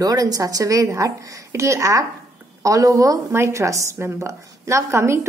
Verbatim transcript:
in such a way that it will act all over my truss member. Now coming to